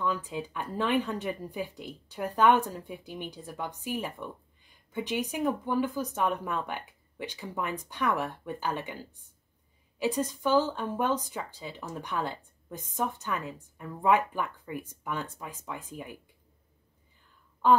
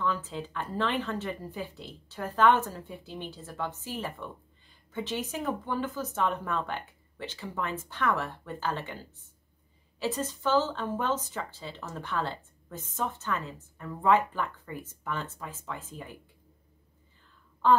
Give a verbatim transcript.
planted at nine hundred fifty to one thousand fifty metres above sea level, producing a wonderful style of Malbec which combines power with elegance. It is full and well structured on the palate, with soft tannins and ripe black fruits balanced by spicy oak. Our